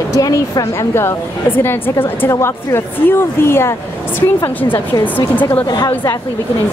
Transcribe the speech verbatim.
Danny from MGO is going to take a, take a walk through a few of the uh, screen functions up here so we can take a look at how exactly we can